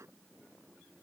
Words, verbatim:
(no speech)